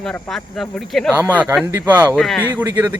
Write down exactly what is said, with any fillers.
வர பார்த்து தான் பிடிக்கணும். ஆமா கண்டிப்பா. ஒரு டீ குடிக்கிறதுக்கு